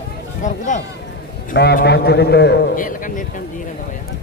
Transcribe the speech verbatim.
Nah, mau jadi